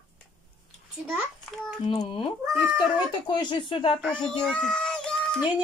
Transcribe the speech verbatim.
Сюда? Ну, и второй такой же сюда тоже делайте. Не, не.